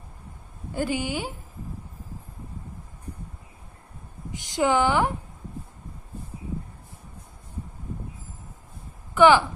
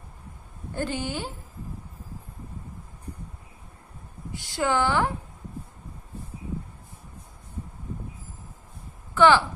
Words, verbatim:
री श क